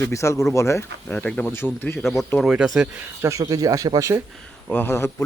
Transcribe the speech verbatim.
বিশাল গরু বলা হয়, ট্যাগটার মধ্যে উনত্রিশ, এটা বর্তমান ওয়েট আছে চারশো কেজি আশেপাশে।